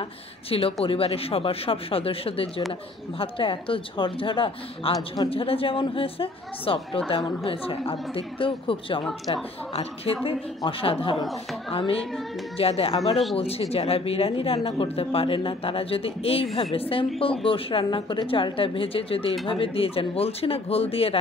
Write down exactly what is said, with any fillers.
ছিল পরিবারের সবার সব সদস্যদের জন্য। ভাতটা এত ঝরঝরা, আর ঝরঝরা যেমন হয়েছে সফটও তেমন হয়েছে, আর দেখতেও খুব চমৎকার, আর খেতে অসাধারণ। আমি যাদের আবারও বলছি, যারা বিরিয়ানি রান্না করতে পারেন না তারা যদি এইভাবে সিম্পল গোশ রান্না করে চালটা ভেজে যদি এইভাবে দিয়ে যান, বলছি না ঘোল দিয়ে